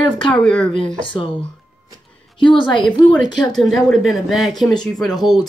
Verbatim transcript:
of Kyrie Irving, so he was like, if we would have kept him, that would have been a bad chemistry for the whole